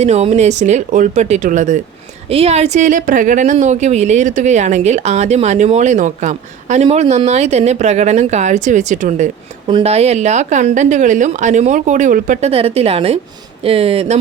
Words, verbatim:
നോമിനേഷനിൽ ഉൾപ്പെട്ടിട്ടുള്ളത്. ഈ ആഴ്ചയിലെ പ്രകടനം നോക്കി വിലയിരുത്തുകയാണെങ്കിൽ ആദ്യം അനുമോളെ നോക്കാം. അനുമോൾ നന്നായി തന്നെ പ്രകടനം കാഴ്ചവെച്ചിട്ടുണ്ട്. ഉണ്ടായ എല്ലാ കണ്ടന്റുകളിലും അനുമോൾ കൂടി ഉൾപ്പെട്ട തരത്തിലാണ്